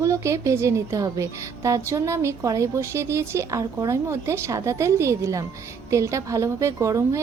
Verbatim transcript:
গুলোকে ভেজে নিতে হবে। তার জন্য আমি কড়াই বসিয়ে দিয়েছি আর কড়াইয়ের মধ্যে সাদা তেল দিয়ে দিলাম। তেলটা ভালোভাবে গরম হয়ে